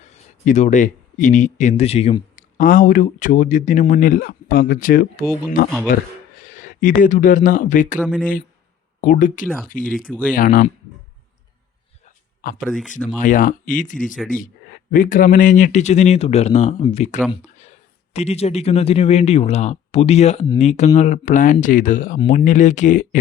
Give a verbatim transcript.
ഇതോടെ ഇനി എന്തു ചെയ്യും? ആ ഒരു ചോദ്യത്തിന് മുന്നിൽ പകച്ച് പോകുന്ന അവർ ഇതേ തുടർന്ന് വിക്രമിനെ കുടുക്കിലാക്കിയിരിക്കുകയാണ്. അപ്രതീക്ഷിതമായ ഈ തിരിച്ചടി വിക്രമിനെ ഞെട്ടിച്ചതിനെ തുടർന്ന് വിക്രം തിരിച്ചടിക്കുന്നതിനു വേണ്ടിയുള്ള പുതിയ നീക്കങ്ങൾ പ്ലാൻ ചെയ്ത് മുന്നിലേക്ക്